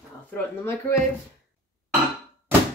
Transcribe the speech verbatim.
I'll throw it in the microwave.